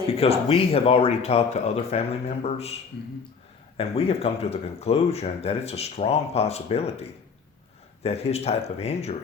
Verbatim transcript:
Because we have already talked to other family members, mm-hmm. and we have come to the conclusion that it's a strong possibility that his type of injury